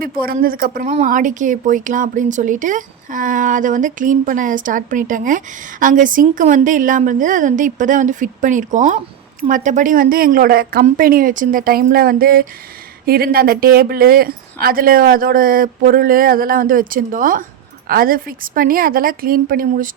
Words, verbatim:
பிறந்ததுக்கப்புறமா மாடிக்கு போய்க்கலாம் அப்படின்னு சொல்லிட்டு அதை வந்து க்ளீன் பண்ண ஸ்டார்ட் பண்ணிட்டாங்க. அங்கே சிங்க்கு வந்து இல்லாமல் இருந்தது, அது வந்து இப்போ தான் வந்து ஃபிட் பண்ணியிருக்கோம். மற்றபடி வந்து எங்களோட கம்பெனி வச்சுருந்த டைமில் வந்து இருந்த அந்த டேபிள் அதில் அதோட பொருள் அதெல்லாம் வந்து வச்சுருந்தோம். அதை ஃபிக்ஸ் பண்ணி அதெல்லாம் க்ளீன் பண்ணி முடிச்சுட்டு